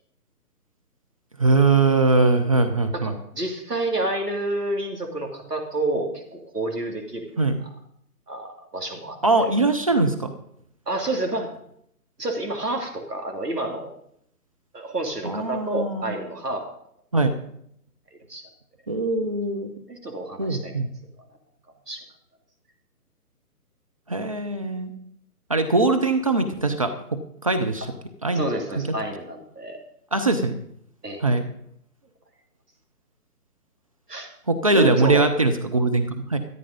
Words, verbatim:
へえ、はいはいなんか、はい。実際にアイヌ民族の方と結構交流できるよはい。うな、あ場所もあっあ、いて。らっしゃるんですか？あ、そうですね。まあ、そうですね。今、ハーフとか、あの、今の本州の方とアイヌのあハーフのあ、はい。方がいらっしゃって、おお、そういう人とお話したりとかうんうん。するのはなかなか面白かったですね。へえ。あれ、ゴールデンカムイって確か北海道でしたっけ？アイヌそうです、そうです。関係あったっけ？アイヌなので、あ、そうですよね。ええ。はい。北海道では盛り上がってるんですか？ゴールデンカムイ。はい。